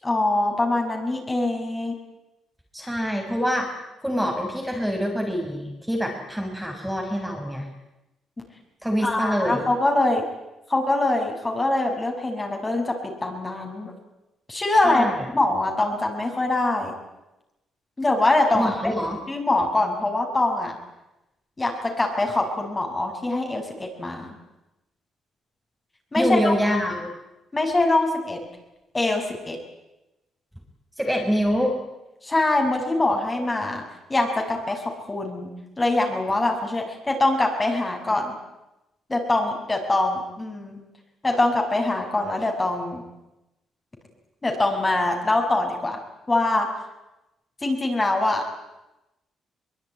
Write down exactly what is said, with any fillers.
อ๋อ ประมาณนั้นนี่เอง ใช่ เพราะว่าคุณหมอเป็นพี่กระเทยด้วยพอดี ที่แบบทำผ่าคลอดให้เราไง ทวิอสา ต์มาเลย เขาก็เลย เขาก็เลย เขาก็เลยแบบเลือกเพลงนั้น แล้วก็เลือกจับปิดตามนั้น ชื่อใชอะไร หม่ ออะ ตองจำไม่ค่อยได้ เดี๋ยวว่าเดี๋ยวตอหงอะไป มอเหรอ? ชื่อหมอก่อน เพราะว่าตองอะอยากจะกลับไปขอบคุณหมอที่ให้ เอว สิบเอ็ด มา ไมอ่ยู่ใช่ร่อง ยาว ๆ ไม่ใช่ร่อง สิบเอ็ด เอว สิบเอ็ด สิบเอ็ด นิ้ว ใช่ เมื่อที่หมอให้มา อยากจะกลับไปขอบคุณ เลยอยากรู้ว่าแบบเขาชื่อ แต่ต้องกลับไปหาก่อน เดี๋ยวตอง เดี๋ยวตอง อืม เดี๋ยวตองกลับไปหาก่อน แล้วเดี๋ยวตอง เดี๋ยวตองมาเล่าต่อดีกว่าว่า จริง ๆ แล้วอะ